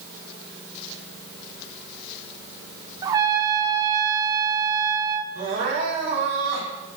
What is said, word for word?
(no speech)